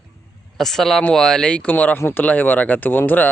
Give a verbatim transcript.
আসসালামু আলাইকুম ওয়া রাহমাতুল্লাহি ওয়া বারাকাতুহু। বন্ধুরা